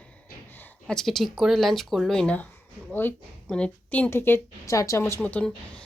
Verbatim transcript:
আজকে ঠিক করে লাঞ্চ করলোই না, ওই মানে তিন থেকে চার চামচ মতন